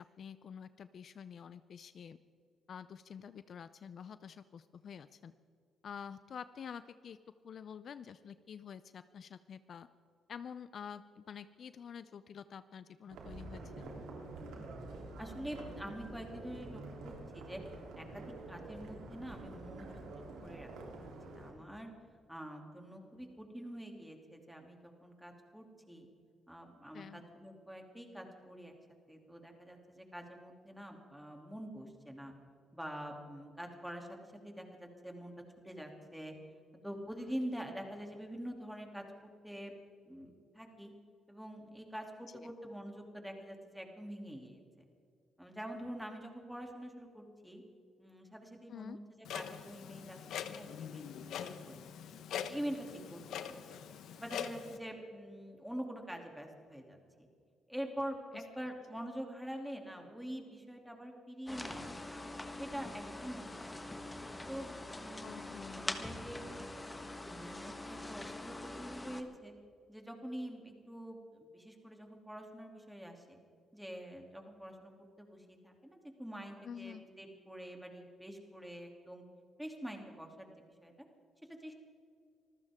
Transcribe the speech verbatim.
আপনি কোনো একটা বিষয় নিয়ে অনেক বেশি আ দুশ্চিন্তার ভিতরে আছেন বা হতাশাগ্রস্ত হয়ে আছেন। আ তো আপনি আমাকে কি একটু খুলে বলবেন যে আসলে কি হয়েছে আপনার সাথে? বা এমন আ মানে কি ধরনের জটিলতা আপনার জীবনে তৈরি হয়েছে? আসলে আমি কয়েকদিন ধরে লক্ষ্য করছি যে একাধিক কাজের মধ্যে না আমি মনোযোগটা ধরে রাখতে পারছি না। আমার আ জন্য খুবই কঠিন হয়ে গিয়েছে যে আমি যখন কাজ করছি, আ আমার হ্যাঁ, কাজগুলো কয়েকটাই কাজ করি একসাথে। তো দেখা যাচ্ছে যে কাজের মধ্যে না আ মন বসছে না বা উম কাজ করার সাথে, সাথেই দেখা যাচ্ছে মনটা ছুটে যাচ্ছে। তো প্রতিদিন দে দেখা যায় যে বিভিন্ন ধরনের কাজ করতে উম থাকি এবং এই কাজ করতে, জি। করতে মনোযোগটা দেখা যাচ্ছে যে একদম ভেঙে গিয়েছে। আ যেমন ধরুন আমি যখন পড়াশোনা শুরু করছি, উম সাথে, সাথেই মনে হুম, হচ্ছে যে কাজের কোনো ইমেইল আসছে কিনা একটু ইমেইল চেক করে নিই। ইমেইলটা চেক করতে করছি। বা দেখা যাচ্ছে যে উম অন্য কোনো কাজে ব্যস্ত হয়ে যাচ্ছি। এরপর বুঝতে একবার পেরেছি। মনোযোগ হারালে না ওই বিষয়টা আবার ফিরিয়ে নিয়ে আসা, সেটা একদমই হচ্ছে না। তো উম পর্যায়ে মনে হচ্ছে যে একটা অস্থিরতা তৈরি হয়েছে যে যখনই একটু বিশেষ করে যখন পড়াশোনার বিষয় আসে, যে যখন পড়াশোনা করতে বসি থাকে না যে একটু হুম, মাইন্ডটাকে হুম। সেট করে বা রিফ্রেশ করে একদম ফ্রেশ মাইন্ডে বসার যে বিষয়টা সেটা চেস